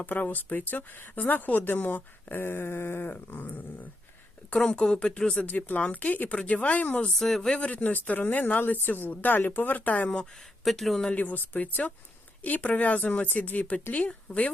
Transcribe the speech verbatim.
праву спицю, знаходимо е, кромкову петлю за дві планки і продіваємо з виворітної сторони на лицеву. Далі повертаємо петлю на ліву спицю і пров'язуємо ці дві петлі виворітної